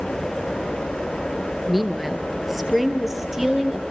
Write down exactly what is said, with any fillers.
Meanwhile, spring was stealing